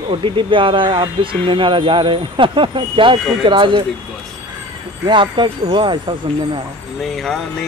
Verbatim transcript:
OTT पे आ रहा है, आप भी सुनने में आ रहा जा रहे हैं क्या कुछ राज है? नहीं आपका हुआ ऐसा सुनने में आया? नहीं हाँ नहीं